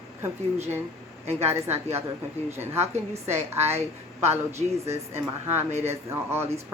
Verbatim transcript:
confusion and God is not the author of confusion? How can you say I follow Jesus and Muhammad as all these